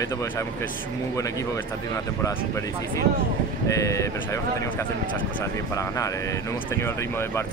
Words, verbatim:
Porque sabemos que es un muy buen equipo que está teniendo una temporada súper difícil, eh, pero sabemos que tenemos que hacer muchas cosas bien para ganar. Eh, no hemos tenido el ritmo del Barça